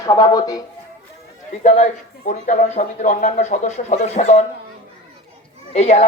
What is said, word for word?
সভাপতি, বিদ্যালয় পরিচালনা সমিতির অন্যান্য সদস্য সদস্যগণ, এই